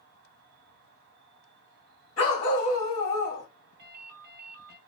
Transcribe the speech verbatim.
(no speech)